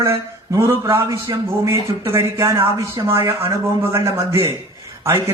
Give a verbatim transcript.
നൂറ് പ്രാവശ്യം ഭൂമിയെ ചുട്ടുകരിക്കാൻ ആവശ്യമായ അണുബോംബുകളുടെ മധ്യേ